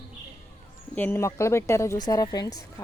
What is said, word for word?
ఎన్ని మొక్కలు పెట్టారో చూసారా ఫ్రెండ్స్.